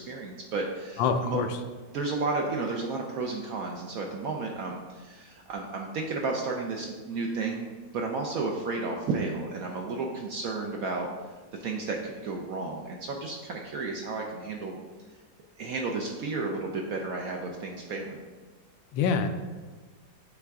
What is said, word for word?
experience. But Oh, of mo course. there's a lot of, you know, there's a lot of pros and cons, and so at the moment, um, I'm I'm thinking about starting this new thing, but I'm also afraid I'll fail, and I'm a little concerned about the things that could go wrong. And so I'm just kind of curious how I can handle handle this fear a little bit better I have of things failing. Yeah.